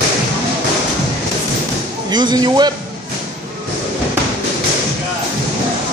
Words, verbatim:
Using your whip?